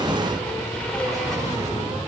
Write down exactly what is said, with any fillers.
(no speech)